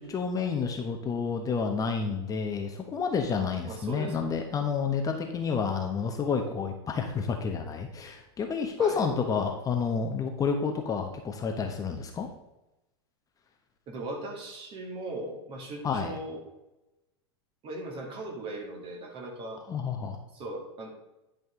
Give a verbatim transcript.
出張メインの仕事ではないんで、そこまでじゃないですね。なんで、あの、ネタ的にはものすごいこういっぱいあるわけではない。逆にヒトさんとか、あの、ご旅行とか結構されたりするんですか？えっと、私も、まあ、出はい。張、まあ、今さ、家族がいるので、なかなか、ははは。そう、あ